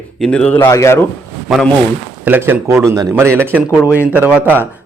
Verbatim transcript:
ఇన్ని రోజులు ఆగారు మనము ఎలక్షన్ కోడ్ ఉందని. మరి ఎలక్షన్ కోడ్ పోయిన తర్వాత